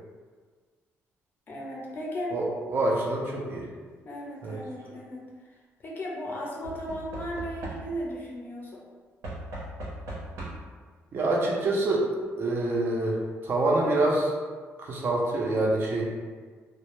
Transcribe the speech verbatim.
Evet. Peki. O, o açıdan çok iyi. Evet, Evet. evet, evet. Peki bu asma tavanlarla ilgili ne düşünüyorsun? Ya açıkçası eee, tavanı biraz kısaltıyor. Yani şey